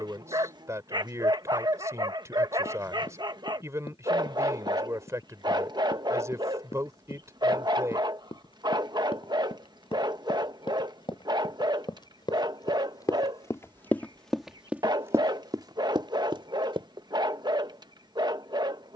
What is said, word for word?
influence that weird kite seemed to exercise. Even human beings were affected by it, as if both it and they